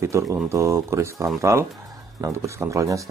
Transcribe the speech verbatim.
fitur untuk cruise control. Nah, untuk cruise controlnya